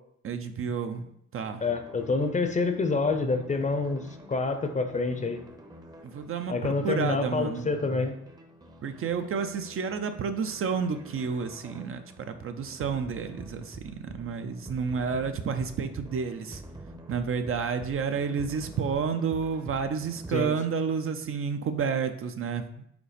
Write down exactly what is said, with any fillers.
H B O, tá. É, eu tô no terceiro episódio, deve ter mais uns quatro pra frente aí. Vou dar uma Aí quando eu terminar, procurada, eu falo pra mano. você também. Porque o que eu assisti era da produção do Kill, assim, né? Tipo, era a produção deles, assim, né? Mas não era, tipo, a respeito deles. Na verdade, era eles expondo vários Sim. escândalos, assim, encobertos, né?